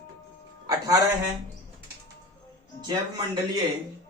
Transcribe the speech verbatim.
अठारह है। जैव मंडलीय